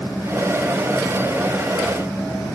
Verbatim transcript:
(no speech)